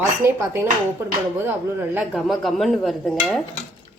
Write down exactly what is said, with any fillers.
வாசனை பார்த்தீங்கன்னா ஓப்பன் பண்ணும்போது அவ்வளோ நல்லா கம கம்மன்னு வருதுங்க.